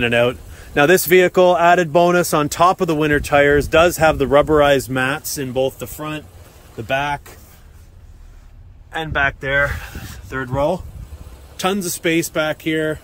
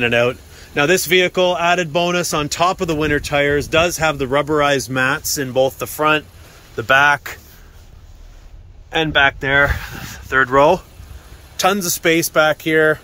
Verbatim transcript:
it out. Now this vehicle, added bonus on top of the winter tires, does have the rubberized mats in both the front, the back, and back there, third row. Tons of space back here.